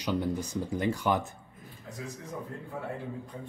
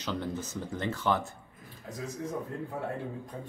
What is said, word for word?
Schon mindestens mit dem Lenkrad. Also es ist auf jeden Fall eine mit Bremse.